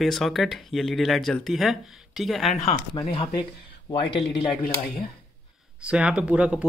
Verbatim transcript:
पे सॉकेट, ये LED light जलती है, ठीक है। एंड हाँ, मैंने यहाँ पे एक वाइट एलईडी लाइट भी लगाई है। सो यहाँ पे पूरा का पूरा